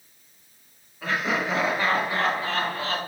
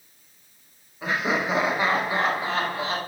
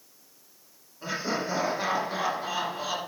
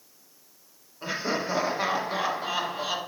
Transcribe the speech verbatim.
(no speech)